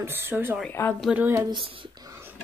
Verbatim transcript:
I'm so sorry. I literally had this